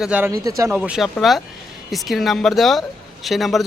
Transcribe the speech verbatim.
যারা নিতে চান অবশ্যই আপনারা স্ক্রিনে নাম্বার দেওয়া সেই নাম্বার